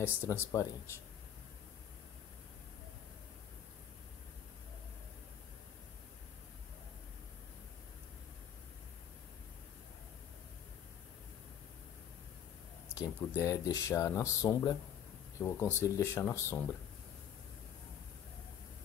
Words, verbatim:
mais transparente. Quem puder deixar na sombra, eu aconselho deixar na sombra.